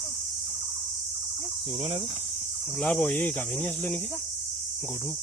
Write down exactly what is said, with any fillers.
ওলোৱা নাই ওলাব এই গাভিনী আছিলে নেকি গধু